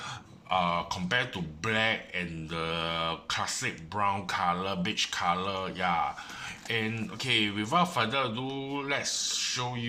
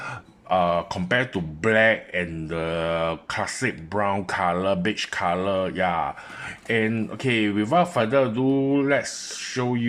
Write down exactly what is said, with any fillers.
uh, compared to black and the classic brown color, beige color. Yeah. And okay, without further ado, let's show you